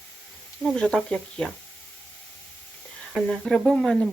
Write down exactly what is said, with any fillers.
Ну, вже так, як є. Гриби в мене